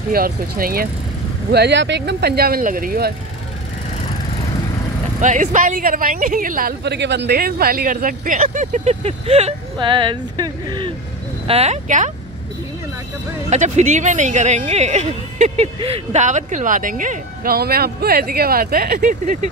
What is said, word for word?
ये और कुछ नहीं है। बुआ जी आप एकदम पंजाबन लग रही हो। स्माइली कर पाएंगे, ये लालपुर के बंदे हैं, स्माइली कर सकते हैं। बस आ, क्या अच्छा फ्री में नहीं करेंगे, दावत खिलवा देंगे गांव में आपको, ऐसी क्या बात है।